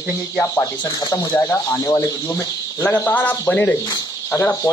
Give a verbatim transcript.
देखेंगे कि आप पार्टीशन खत्म हो जाएगा आने वाले वीडियो में। लगातार आप बने रहिए। अगर आप